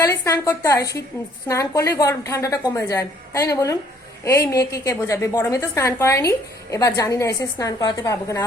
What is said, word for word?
সকালে স্নান করতে হয়, শীত স্নান করলে গরম ঠান্ডাটা কমে যায়, তাই না বলুন? এই মেয়েকে কে বোঝাবে? বড় মেয়ে তো স্নান করায়নি, এবার জানি না এসে স্নান করাতে পারবো কিনা।